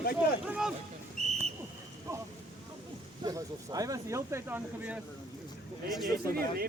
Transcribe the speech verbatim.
Hij was de hele tijd aan geweest. Nee, nee, nee.